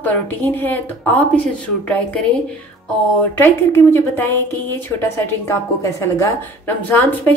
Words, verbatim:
Protein है, तो आप इसे जरूर ट्राई करें और ट्राई करके मुझे बताएं कि ये छोटा सा ड्रिंक आपको कैसा लगा। रमज़ान स्पेशल